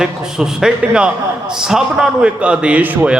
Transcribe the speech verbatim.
ਸਿੱਖ ਸੁਸਾਇਟੀਆਂ ਸਭਨਾਂ ਨੂੰ ਇੱਕ ਆਦੇਸ਼ ਹੋਇਆ